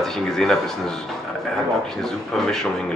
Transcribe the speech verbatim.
Was ich ihn gesehen habe, ist eine, er hat wirklich eine super Mischung hingelegt.